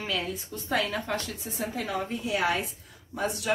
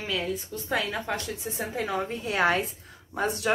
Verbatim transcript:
mililitros, custa aí na faixa de sessenta e nove reais, mas já